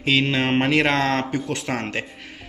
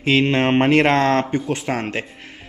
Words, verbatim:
in maniera più costante.